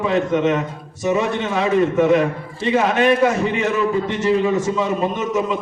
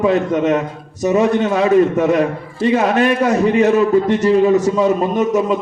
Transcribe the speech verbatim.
ಇರ್ತಾರೆ, ಸರೋಜಿನಿ ನಾಯ್ಡು ಇರ್ತಾರೆ. ಈಗ ಅನೇಕ ಹಿರಿಯರು ಬುದ್ಧಿಜೀವಿಗಳು ಸುಮಾರು ಮುನ್ನೂರ ತೊಂಬತ್ತು